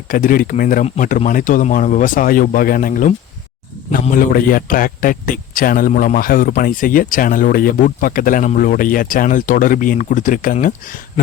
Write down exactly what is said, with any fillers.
கதிரடிக்கும் இயந்திரம் மற்றும் அனைத்து விதமான விவசாய உபகரணங்களும் நம்மளுடைய டிராக்டர் டெக் சேனல் மூலமாக விற்பனை செய்ய சேனலுடைய போட் பக்கத்தில் நம்மளுடைய சேனல் தொடர்பு எண் கொடுத்துருக்காங்க.